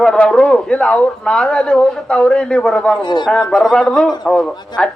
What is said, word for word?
ಅವ್ರು ಇಲ್ಲ ಅವ್ರು ನಾವೇ ಅಲ್ಲಿ ಹೋಗುತ್ತೆ ಅವರೇ ಇಲ್ಲಿ ಬರಬಾರ್ದು ಬರಬಾರ್ದು ಹೌದು.